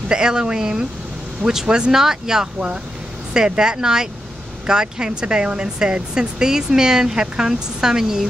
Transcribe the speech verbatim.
the Elohim, which was not Yahweh, said that night God came to Balaam and said, since these men have come to summon you,